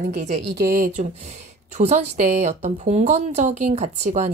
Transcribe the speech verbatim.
게 이제 이게 좀 조선시대의 어떤 봉건적인 가치관